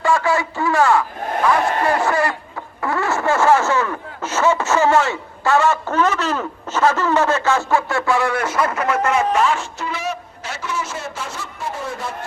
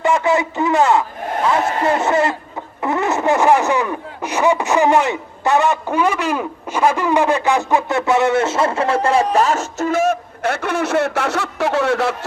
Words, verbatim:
টাকায় কিনা আজকে সেই পুলিশ প্রশাসন সব সময় তারা কোনোদিন স্বাধীনভাবে কাজ করতে পারে, সব সময় তারা দাস ছিল, এখনো সে দাসত্ব করে যাচ্ছে।